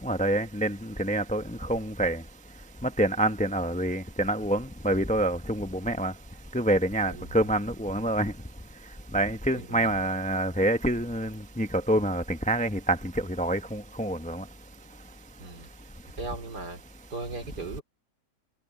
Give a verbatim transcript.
ở đây ấy, nên thế nên là tôi cũng không phải mất tiền ăn, tiền ở gì, tiền ăn uống, bởi vì tôi ở chung với bố mẹ mà, cứ về đến nhà là có cơm ăn nước uống rồi. Đấy, chứ may mà thế, chứ như kiểu tôi mà ở tỉnh khác ấy thì tám chín triệu thì đói không không ổn, đúng không ạ? Ừ. Theo nhưng mà tôi nghe cái chữ